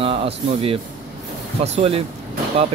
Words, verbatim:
на основе фасоли, паприки.